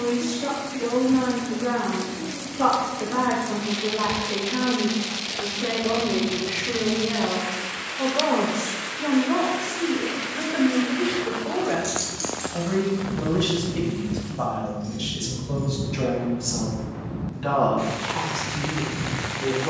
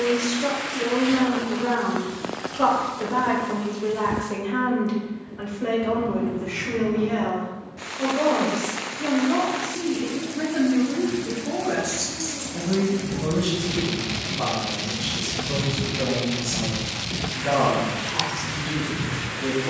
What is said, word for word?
He struck the old man on the ground, plucked the bag from his relaxing hand, and fled onward with a shrill yell. "Oh, gods, you'll not see it driven leave before us." Every malicious leaf by which this supposed brain beside God attacks you with